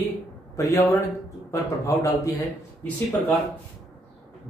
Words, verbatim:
पर्यावरण पर प्रभाव डालती है। इसी प्रकार